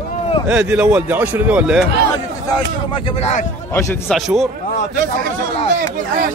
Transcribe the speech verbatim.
ايه دي الاول دي عشرة دي ولا ايه؟ عشرة تسعة شهور ماشيه بالعاشر. عشرة تسعة شهور؟ اه تسعة ماشيه بالعاشر.